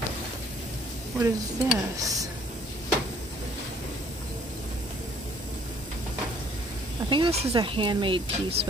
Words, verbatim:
What is this? I think this is a handmade piece, but